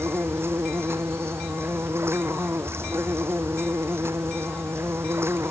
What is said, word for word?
(no speech)